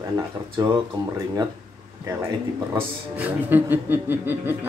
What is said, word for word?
Enak kerja, kemeringet, keleke diperes ya.